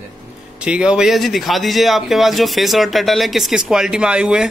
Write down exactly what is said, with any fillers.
ठीक है भैया जी, दिखा दीजिए आपके पास जो फिश और टर्टल है किस किस क्वालिटी में आए हुए हैं।